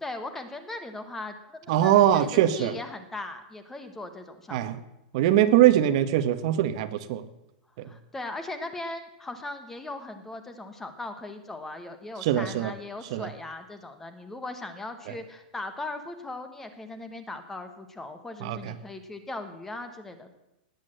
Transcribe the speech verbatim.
对，我感觉那里的话，哦，确实也很大，也可以做这种项目。哎，我觉得 Maple Ridge 那边确实枫树岭还不错。对，对，而且那边好像也有很多这种小道可以走啊，有也有山啊，也有水啊这种的。你如果想要去打高尔夫球，你也可以在那边打高尔夫球，或者是你可以去钓鱼啊之类的。